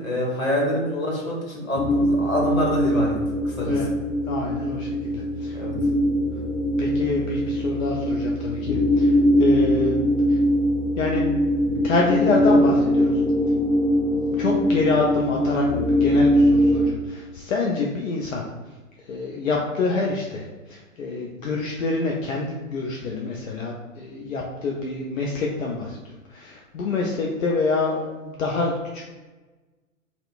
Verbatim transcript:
E, hayallerimize ulaşmak için attığımız adımlardan ibaret kısacası. Evet, aynen o şekilde. Evet. Peki bir, bir soru daha soracağım tabii ki. Ee, yani tercihlerden bahsediyoruz. Çok geri adım atarak genel bir soru soracağım. Sence bir insan e, yaptığı her işte e, görüşlerine, kendi görüşlerini mesela e, yaptığı bir meslekten bahsediyorum. Bu meslekte veya daha küçük